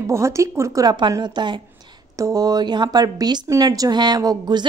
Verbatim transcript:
बहुत ही कुरकुरापन होता है। तो यहाँ पर बीस मिनट जो हैं वो गुजर